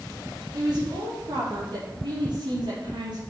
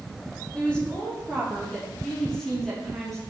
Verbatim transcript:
It was an old proverb that really seems at times